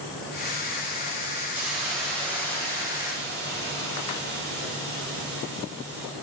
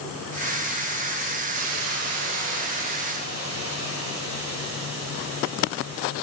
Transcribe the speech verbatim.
(no speech)